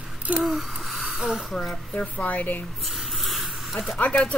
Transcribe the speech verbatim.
Oh crap, they're fighting. I, I gotta tell